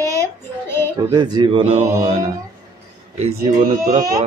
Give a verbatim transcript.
তোদের জীবনেও হয় না, এই জীবনে তোরা